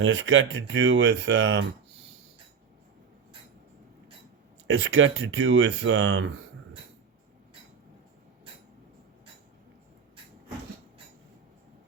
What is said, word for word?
And it's got to do with, um, it's got to do with, um,